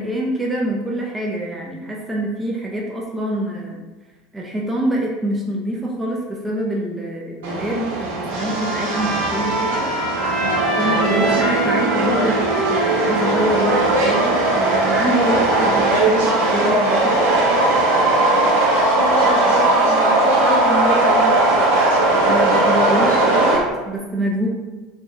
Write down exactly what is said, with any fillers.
قلقان كده من كل حاجة، يعني حاسة ان في حاجات اصلا الحيطان بقت مش نظيفة خالص بسبب ال- الملاعب الرسومات بتاعتهم في كل حتة. فانا مبقتش عارفة عايزة اغير عايزة اغير واحد حاجة، ولو عندي وقت بشوف ايه المفروض. هو هو وش ابيض بس مدهون.